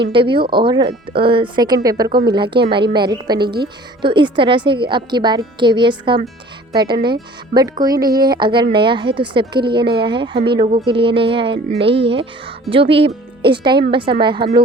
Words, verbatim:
Interview और second paper को मिला के हमारी मेरिट बनेगी। तो इस तरह से अब की बार केवीएस का पैटर्न है। बट कोई नहीं है, अगर नया है तो सबके लिए नया है, हम ही लोगों के लिए नया है नहीं है। जो भी इस टाइम बस हम हम लोग